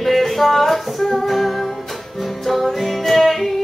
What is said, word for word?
Mes thoughts